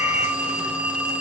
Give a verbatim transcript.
(no speech)